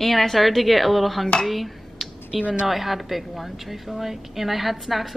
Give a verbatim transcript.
and I started to get a little hungry, even though I had a big lunch, I feel like, and I had snacks